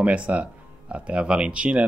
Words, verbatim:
Começa até a Valentina,